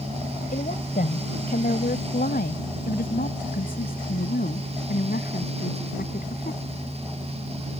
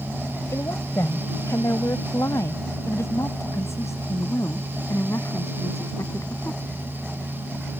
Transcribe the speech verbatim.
In what then can their work lie, if it is not to consist in the will and in not consequence of the effect?